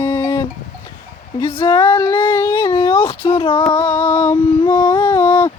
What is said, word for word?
Güzelliğin yoktur ama